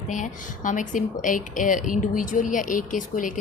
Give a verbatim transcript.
हैं। हम एक सिंपल एक इंडिविजुअल या एक केस को लेके